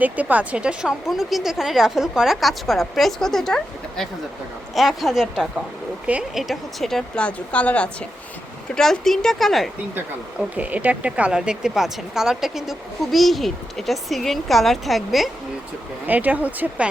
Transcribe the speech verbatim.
দেখতে পাচ্ছেন এটা সম্পূর্ণ কিন্তু এখানে রাফেল করা কাজ করা। প্রাইস কত এটার? এক হাজার টাকা। এক হাজার টাকা। ওকে, এটা হচ্ছে এটার প্লাজো, কালার আছে টোটাল তিনটা কালার। তিনটা কালার। ওকে, এটা একটা কালার দেখতে পাচ্ছেন, কালারটা কিন্তু খুবই হিট, এটা সি গ্রিন কালার থাকবে। এটা হচ্ছে প্যান্ট।